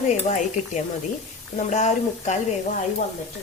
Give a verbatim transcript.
വേവായി കിട്ടിയാൽ മതി. നമ്മുടെ ആ ഒരു മുക്കാൽ വേവായി വന്നിട്ടുണ്ട്.